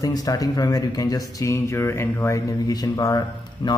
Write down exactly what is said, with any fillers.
Thing starting from here, you can just change your Android navigation bar. Now